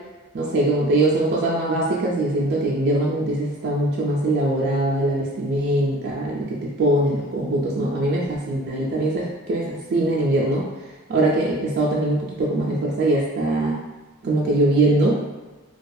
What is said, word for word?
No sé, como te digo, son cosas más básicas y yo siento que en invierno, como tú dices, está mucho más elaborada la vestimenta, lo que te pones, los conjuntos. No, a mí me fascina y también sabes que me fascina en invierno. Ahora que he empezado también un poquito con más de fuerza y ya está como que lloviendo.